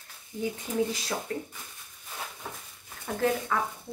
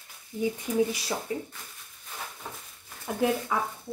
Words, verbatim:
ये थी मेरी शॉपिंग। अगर आपको